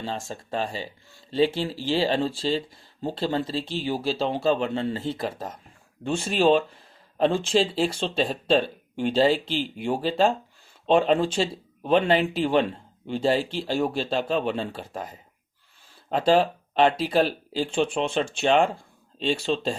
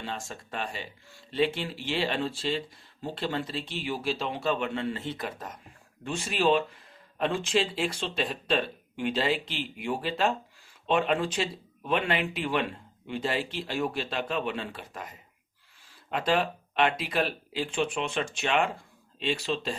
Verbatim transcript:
बना सकता है, लेकिन ये अनुच्छेद मुख्यमंत्री की योग्यताओं का वर्णन नहीं करता। दूसरी ओर अनुच्छेद एक सौ तिहत्तर विधायक की योग्यता और अनुच्छेद एक सौ इक्यानवे विधायक की अयोग्यता का वर्णन करता है। अतः आर्टिकल एक सौ चौसठ चार, एक सौ